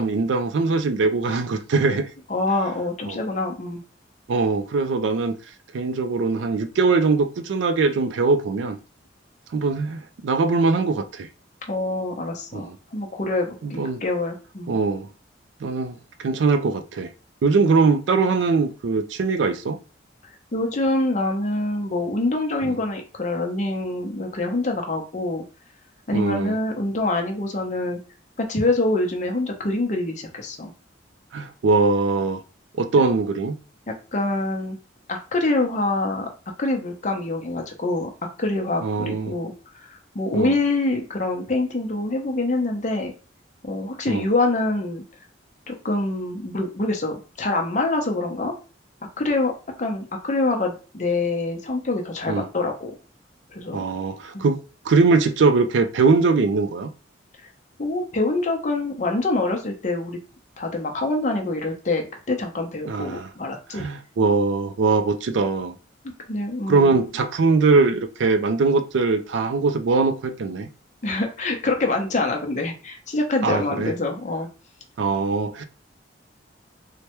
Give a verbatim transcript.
인당 삼사십 내고 가는 건데. 와, 어, 좀 어, 세구나. 음. 어, 그래서 나는 개인적으로는 한 육 개월 정도 꾸준하게 좀 배워보면 한번 나가볼 만한 것 같아. 어, 알았어. 어, 한번 고려해볼게. 한번, 육 개월. 음. 어, 나는 괜찮을 것 같아. 요즘 그럼 따로 하는 그 취미가 있어? 요즘 나는 뭐 운동적인 음, 거는 그런 러닝은 그냥 혼자 나가고 음, 아니면은 운동 아니고서는 그냥 집에서 요즘에 혼자 그림 그리기 시작했어. 와, 약- 어떤 그림? 약간 아크릴화, 아크릴 물감 이용해가지고 아크릴화 어, 그리고 뭐 어, 오일 그런 페인팅도 해보긴 했는데 어, 확실히 어, 유화는 조금 모르, 모르겠어. 잘 안 말라서 그런가? 아크릴 약간 아크릴화가 내 성격이 더 잘 어, 맞더라고. 그래서 어, 음. 그 그림을 직접 이렇게 배운 적이 있는 거야? 뭐 배운 적은 완전 어렸을 때 우리 다들 막 학원 다니고 이럴 때 그때 잠깐 배우고 아, 말았지. 와, 와, 멋지다. 근데 음, 그러면 작품들 이렇게 만든 것들 다 한 곳에 모아놓고 했겠네. 그렇게 많지 않아 근데 시작한 지 아, 얼마 안 그래? 돼서 어. 어,